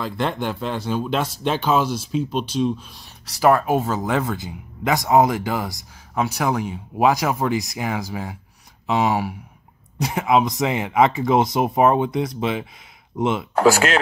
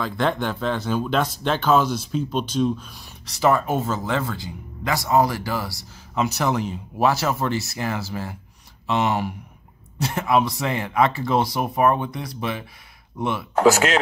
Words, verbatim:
like that that fast, and that's that causes people to start over leveraging. That's all it does. I'm telling you, watch out for these scams, man. Um, I'm saying I could go so far with this, but look.